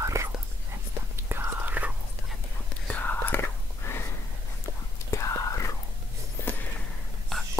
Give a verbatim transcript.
carro, carro, carro, carro.